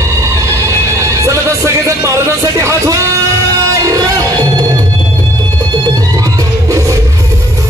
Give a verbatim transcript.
चला तर सगळेजण महाराजांसाठी हात वर.